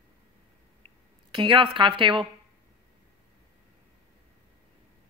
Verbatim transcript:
Can you get off the coffee table?